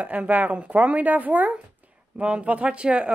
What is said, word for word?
En waarom kwam je daarvoor? Want wat had je